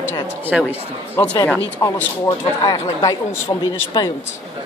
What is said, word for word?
Het komt. Zo is het. Want we hebben ja. niet alles gehoord wat eigenlijk bij ons van binnen speelt.